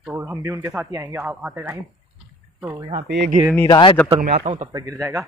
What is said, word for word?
तो हम भी उनके साथ ही आएंगे आते टाइम। तो यहाँ पे ये गिर नहीं रहा है, जब तक मैं आता हूँ तब तक गिर जाएगा।